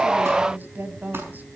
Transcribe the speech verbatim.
There's dead bones.